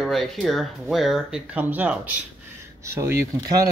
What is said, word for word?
right here where it comes out. So you can kind of